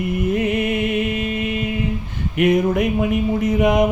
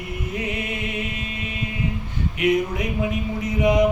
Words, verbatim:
ஏருடை மணிமுடிராவ